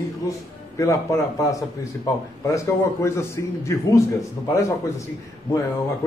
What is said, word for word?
pela praça principal. Parece que é uma coisa assim de rusgas, não parece uma coisa assim, uma coisa